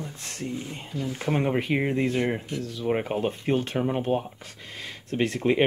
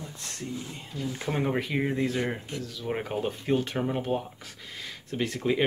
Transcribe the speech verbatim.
Let's see, and then coming over here, these are, this is what I call the field terminal blocks. So basically